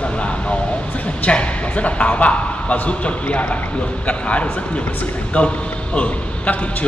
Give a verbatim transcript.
là nó rất là trẻ, nó rất là táo bạo và giúp cho Kia đạt được gặt hái được rất nhiều cái sự thành công ở các thị trường